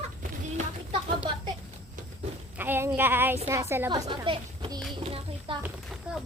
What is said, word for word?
Hindi nakita kabate. Ayan guys, nasa labas kami. Di nakita kabate.